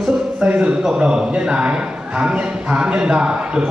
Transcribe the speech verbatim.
Sức xây dựng cộng đồng nhân ái, tháng nhân, tháng nhân đạo được